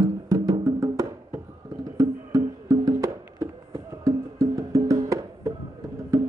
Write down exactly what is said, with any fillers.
(no speech)